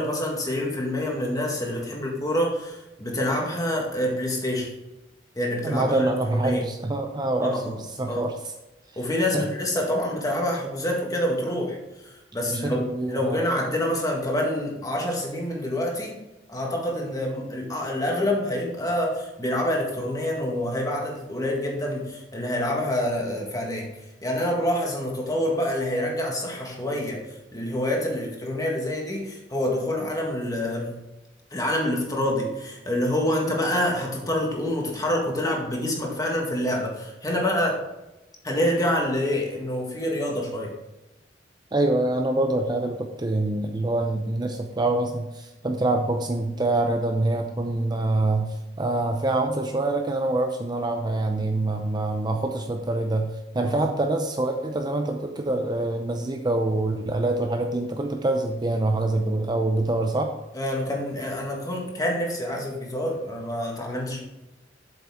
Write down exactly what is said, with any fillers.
مثلًا تسعين في المِيّة من الناس اللي بتحب الكورة بتلعبها آآ PlayStation، يعني ما عدا بتلعبها إلكترونيًا. الأرخص آه، آه آه، أرخص آه. خالص. وفي ناس لسه طبعًا بتلعبها حجوزات وكده وتروح، بس لو عشان لو جينا بيبقى عدينا مثلًا كمان عشر سنين من دلوقتي، أعتقد إن الأ الأغلب هيبقى بيلعبها إلكترونيًا، وهيبقى عدد قليل جدًا اللي هيلعبها فعليًا. يعني أنا بالاحظ إن التطور بقى اللي هيرجّع الصحة شوية للهوايات الإلكترونية اللي زي دي، هو دخول عالم ال العالم الافتراضي، اللي هو أنت بقى هتضطر تقوم وتتحرك وتلعب بجسمك فعلًا في اللعبة. هنا بقى هنرجع لإنه في رياضة شوية. أيوة، أنا برضه في الغالب كنت اللي هو الناس اللي بتلعب مثلا كنت بتلعب بوكسنج بتاع رياضة إن هي تكون آه، آه، فيها عنف شوية، لكن أنا مجربتش إن أنا ألعبها يعني ما ما ما خدتش في الطريق ده. يعني في حتى ناس هوايتها زي ما أنت بتقول كده آه، المزيكا والآلات والحاجات دي. أنت كنت بتعزف بيانو أو حاجة زي كده أو جيتار صح؟ آآ كان أنا كنت كان نفسي أعزف جيتار، أنا ما اتعلمتش.